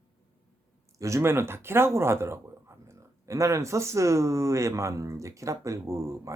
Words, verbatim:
요즘에는 다 키락으로 하더라고요. 옛날에는 서스에만 이제 키락 밸브만